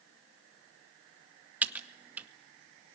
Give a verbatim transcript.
(no speech)